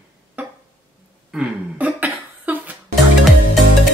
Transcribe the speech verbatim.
Mm.